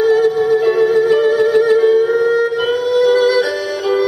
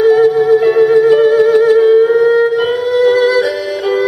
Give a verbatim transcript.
(no speech)